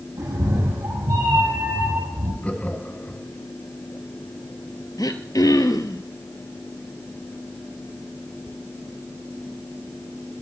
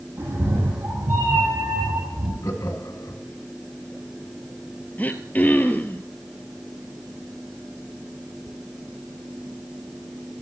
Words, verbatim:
(no speech)